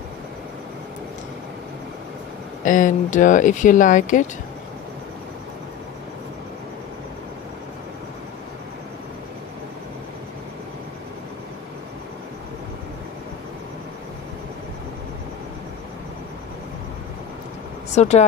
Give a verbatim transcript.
And uh, if you like it, so try